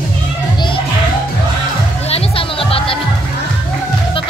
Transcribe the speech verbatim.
Ano sa mga bata?